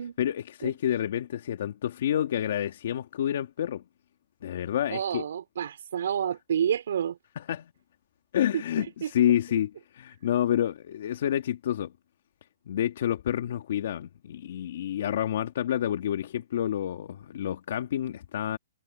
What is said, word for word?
Pero es que sabéis que de repente hacía tanto frío que agradecíamos que hubieran perros. De verdad, es que Oh, pasado a perro. sí, sí. No, pero eso era chistoso. De hecho, los perros nos cuidaban y, y ahorramos harta plata porque, por ejemplo, los, los campings estaban